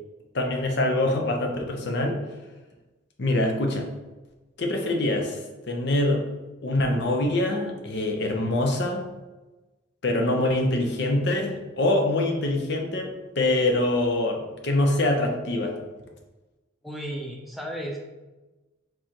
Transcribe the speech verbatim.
también es algo bastante personal. Mira, escucha, ¿qué preferirías? ¿Tener una novia eh, hermosa, pero no muy inteligente? ¿O muy inteligente, pero que no sea atractiva? Uy, ¿sabes?